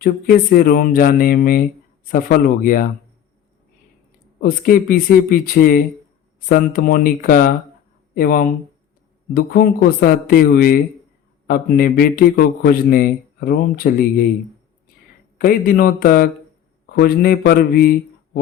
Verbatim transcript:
चुपके से रोम जाने में सफल हो गया। उसके पीछे पीछे संत मोनिका एवं दुखों को सहते हुए अपने बेटे को खोजने रोम चली गई। कई दिनों तक खोजने पर भी